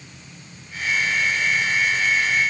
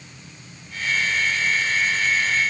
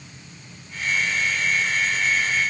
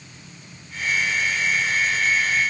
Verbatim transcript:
(no speech)